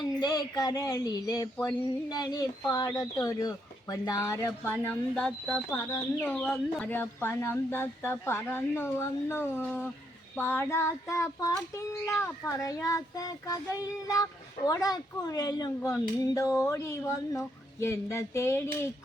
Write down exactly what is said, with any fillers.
എൻ്റെ കരളിലെ പൊന്നണി പാടത്തൊരു പൊന്നാരപ്പനം തത്ത പറന്നു വന്നു അരപ്പനം തത്ത പറന്നു വന്നു. പാടാത്ത പാട്ടില്ല, പറയാത്ത കഥയില്ല, ഓടക്കുഴലും കൊണ്ടോടി വന്നു എന്നെ തേടി.